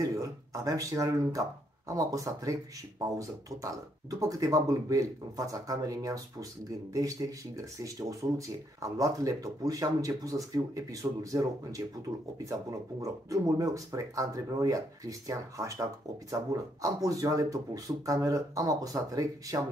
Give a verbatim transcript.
Anterior, aveam scenariul în cap. Am apăsat rec și pauză totală. După câteva bâlbâieli în fața camerei mi-am spus gândește și găsește o soluție. Am luat laptopul și am început să scriu episodul zero, începutul o pizza bună punct ro. Drumul meu spre antreprenoriat. Cristian hashtag o pizza bună. Am poziționat laptopul sub cameră, am apăsat rec și am